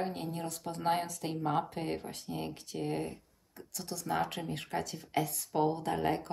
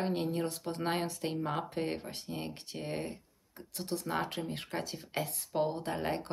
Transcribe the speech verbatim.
Nie, nie rozpoznając tej mapy właśnie, gdzie, co to znaczy, mieszkacie w Espoo, daleko,